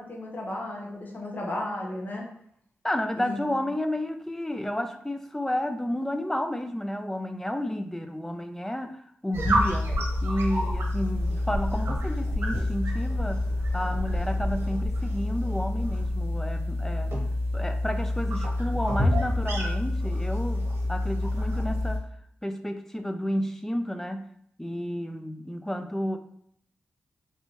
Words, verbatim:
tenho meu trabalho, vou deixar meu trabalho, né? Ah, na verdade, e... o homem é meio que... Eu acho que isso é do mundo animal mesmo, né? O homem é o líder, o homem é o guia. E, assim, de forma, como você disse, instintiva, a mulher acaba sempre seguindo o homem mesmo. É, é, é, para que as coisas fluam mais naturalmente, eu acredito muito nessa perspectiva do instinto, né? E enquanto